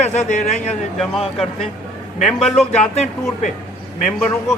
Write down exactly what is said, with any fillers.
पैसा दे रहे हैं या जमा करते हैं। मेंबर लोग जाते हैं टूर पे, मेंबरों को